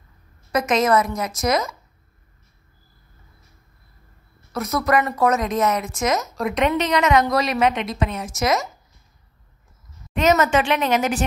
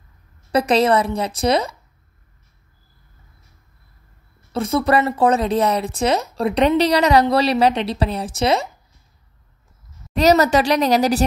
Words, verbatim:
இப்போ கையை வரைஞ்சாச்சு. ஒரு சூப்பரான கோலம் ரெடி ஆகிடுச்சு. ஒரு ட்ரெண்டிங்கான ரங்கோலி மேட் ரெடி பண்ணியாச்சு. இதே மெத்தடில் நீங்கள் எந்த டிசைன்